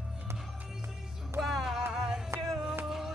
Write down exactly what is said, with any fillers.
(no speech)